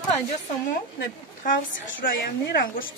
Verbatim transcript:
Anca somon ne tavsiye şuraya miran goş